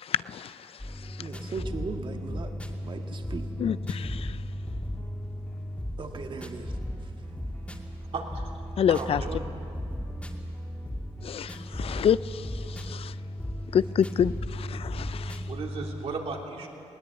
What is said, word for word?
Yeah, sent you an invite. Will not invite to speak. Okay, there it is. Hello, Pastor. Good. Good, good, good. What is this? What about Easter?